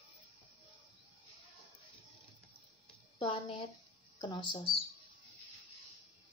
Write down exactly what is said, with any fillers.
Planet Knossos.